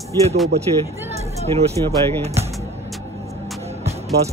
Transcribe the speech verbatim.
ये दो बच्चे यूनिवर्सिटी में पाए गए हैं।